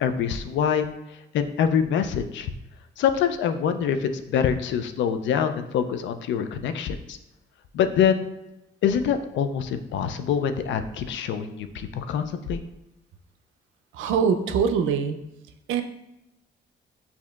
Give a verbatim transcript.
every swipe, and every message. Sometimes I wonder if it's better to slow down and focus on fewer connections. But then, isn't that almost impossible when the ad keeps showing new people constantly? Oh, totally. And